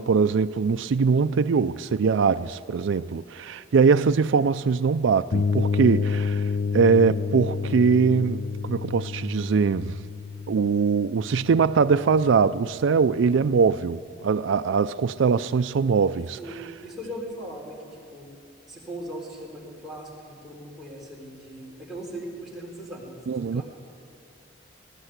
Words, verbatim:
por exemplo, no signo anterior, que seria Áries, por exemplo. E aí essas informações não batem. Por quê? É porque, como é que eu posso te dizer? O, o sistema está defasado. O céu, ele é móvel. A, a, as constelações são móveis. Isso eu já ouvi falar, né? Que, tipo, se for usar o sistema clássico, que todo mundo conhece ali, de... é que eu não sei os termos exatos, uhum.